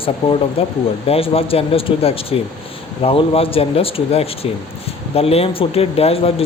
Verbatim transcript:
support of the poor. Dash was generous to the extreme. Rahul was generous to the extreme. The lame-footed Dash was